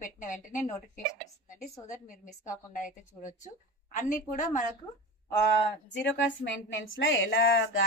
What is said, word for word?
పెట్టిన వెంటనే నోటిఫికేషన్ వస్తుందండి. సో దట్ మీరు మిస్ కాకుండా అయితే చూడొచ్చు. అన్ని కూడా మనకు జీరో కాస్ట్ మెయింటెనెన్స్ లో ఎలా